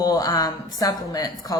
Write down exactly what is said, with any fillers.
um, supplements called